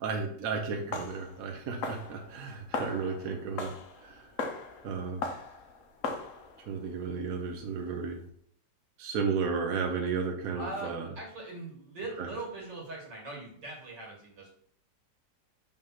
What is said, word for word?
I I can't go there. I I really can't go there. Um, trying to think of any others that are very similar or have any other kind of Uh, uh, actually, in lit effect. little visual effects, and I know you definitely haven't seen this